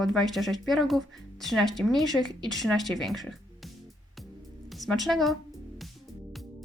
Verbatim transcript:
dwadzieścia sześć pierogów, trzynaście mniejszych i trzynaście większych. Smacznego!